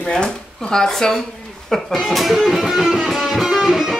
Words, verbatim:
Man. Awesome.